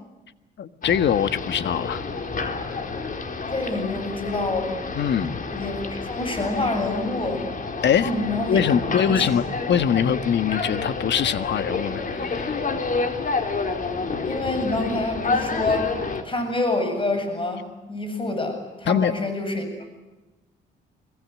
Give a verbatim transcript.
这个我就不知道了。这个你就不知道了。嗯。也是什么神话人物？哎，为什么？为为什么？为什么你会你你觉得他不是神话人物呢？因为你刚才不是说他没有一个什么依附的，他他没有。本身就是一个。